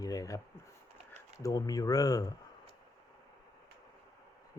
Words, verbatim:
นี่เลยครับโดมิเรอร์